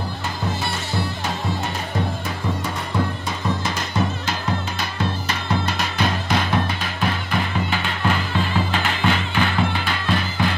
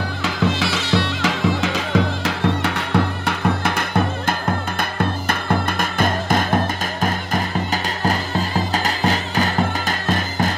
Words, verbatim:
(no speech)